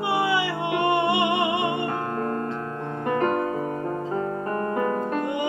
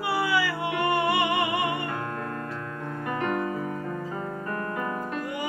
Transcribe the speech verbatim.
my heart.